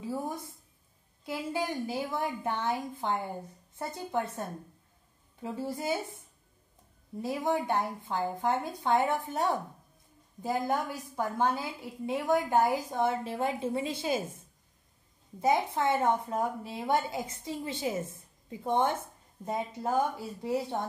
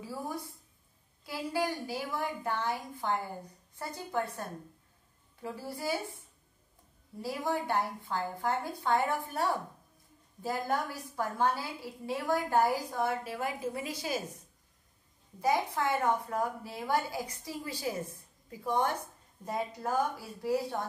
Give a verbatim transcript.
Produce, kindle never dying fires. Such a person produces never dying fire. Fire means fire of love. Their love is permanent. It never dies or never diminishes. That fire of love never extinguishes because that love is based on